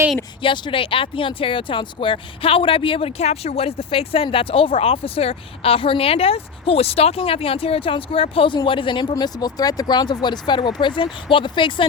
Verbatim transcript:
Yesterday at the Ontario Town Square. How would I be able to capture what is the fake send? That's over Officer uh, Hernandez, who was stalking at the Ontario Town Square, posing what is an impermissible threat, the grounds of what is federal prison, while the fake send